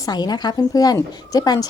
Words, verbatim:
ใสนะคะเพื่อนๆเจ๊ปัน